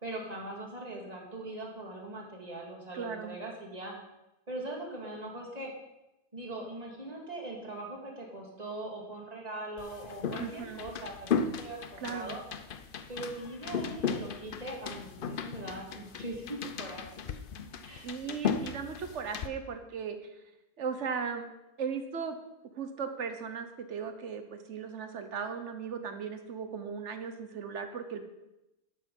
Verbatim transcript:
pero jamás vas a arriesgar tu vida por algo material, o sea, lo Claro. entregas y ya. Pero, ¿sabes lo que me da enojo? Es que, digo, imagínate el trabajo que te costó, o fue un regalo, o cualquier Ujú. cosa, o sea, que tú te hayas Claro. comprado, pero venir de alguien y te lo quite, ay, eso me da muchísimo coraje. Sí, sí da mucho coraje porque, o sea, he visto justo personas que te digo que, pues sí, los han asaltado. Un amigo también estuvo como un año sin celular porque el